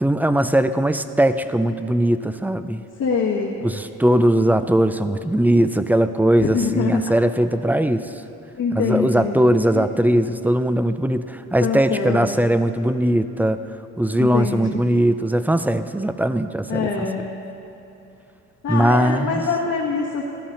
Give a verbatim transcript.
É uma série com uma estética muito bonita, sabe? Sei. Os, todos os atores são muito bonitos, aquela coisa assim. A série é feita para isso. As, os atores, as atrizes, todo mundo é muito bonito. A estética da série é muito bonita. Os vilões Entendi. São muito bonitos. É fanservice, exatamente. A série é, é fanservice. Ah, mas... mas a